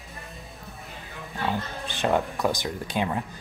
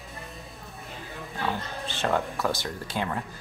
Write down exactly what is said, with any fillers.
I'll show up closer to the camera.